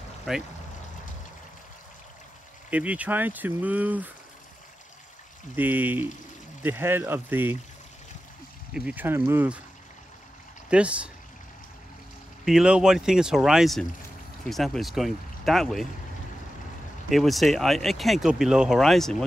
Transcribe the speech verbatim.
right? If you try to move the the head of the, if you're trying to move this below what you think is horizon, for example, it's going that way, it would say, I, I can't go below horizon.